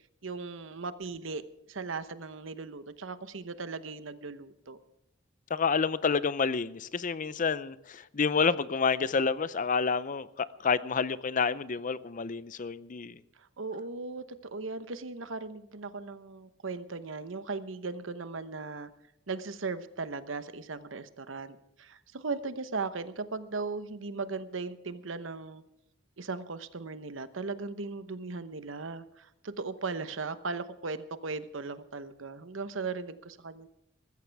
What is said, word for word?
yung mapili sa lasa ng niluluto tsaka kung sino talaga yung nagluluto. Tsaka alam mo talagang malinis kasi minsan di mo alam 'pag kumain ka sa labas akala mo ka kahit mahal yung kinain mo di mo alam kung malinis o hindi, eh. Oo, totoo yan kasi nakarinig din ako ng kuwento niyan, yung kaibigan ko naman na nagse-serve talaga sa isang restaurant. So kuwento niya sa'kin kapag daw hindi maganda yung timpla ng isang customer nila talagang dinudumihan nila. Totoo pala siya, akala ko kuwento-kuwento lang talaga hanggang sa narinig ko sa kanya.